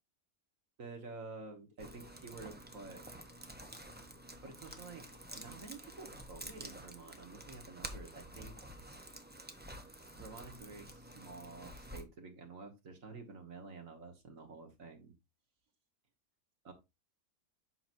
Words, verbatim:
that uh, I think if you were to put, but it's also like not many people voted in Vermont. I'm looking at the numbers. I think Vermont is a very small state to begin with. There's not even a million of us in the whole thing. Uh,